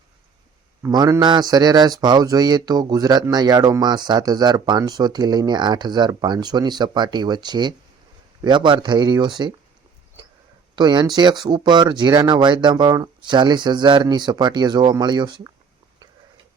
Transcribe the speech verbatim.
મણના સરેરાશ ભાવ જોઈએ તો ગુજરાતના યાર્ડોમાં સાત હજાર પાંચસોથી લઈને આઠ હજાર પાંચસોની સપાટી વચ્ચે વ્યાપાર થઈ રહ્યો છે। તો એનસીએક્સ ઉપર જીરાના વાયદા પણ ચાલીસ હજારની સપાટીએ જોવા મળ્યો છે।